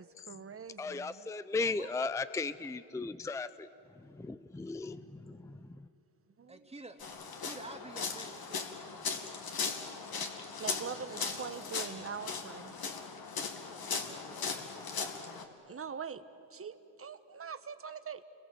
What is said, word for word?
It's crazy. Oh, y'all said me? Uh, I can't hear you through the traffic. Hey, Keita, Keita, I'll be your McLovin is twenty-three, now it's nine. No, wait. She ain't, nah, she's twenty-three.